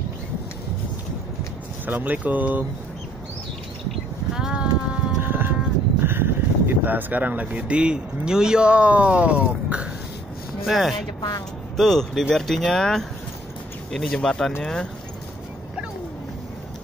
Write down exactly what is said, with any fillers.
Assalamualaikum. Hai. Kita sekarang lagi di New York. Nah, Jepang. Tuh, Liberty-nya. Ini jembatannya.